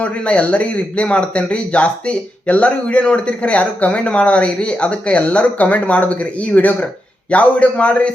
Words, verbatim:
ನೋಡ್ರಿ ನಾ ಎಲ್ಲರಿಗೂ ರಿಪ್ಲೈ ಮಾಡ್ತೇನೆ ರೀ. ಜಾಸ್ತಿ ಎಲ್ಲರೂ ವಿಡಿಯೋ ನೋಡ್ತಿರ್ ಖರೆ ಯಾರು ಕಮೆಂಟ್ ಮಾಡೋರಿ ರೀ, ಅದಕ್ಕೆ ಎಲ್ಲರೂ ಕಮೆಂಟ್ ಮಾಡ್ಬೇಕ್ರಿ ಈ ವಿಡಿಯೋಕ್ಕೆ. ಯಾವ ವಿಡಿಯೋಕ್ಕೆ ಮಾಡ್ರಿ